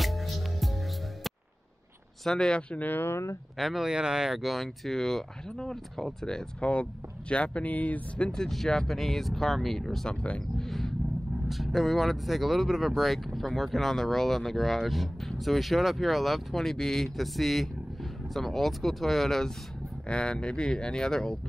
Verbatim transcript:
Sunday afternoon, Emily and I are going to, I don't know what it's called today. It's called Japanese, vintage Japanese car meet or something. And we wanted to take a little bit of a break from working on the Rolla in the garage. So we showed up here at Love twenty B to see some old school Toyotas and maybe any other old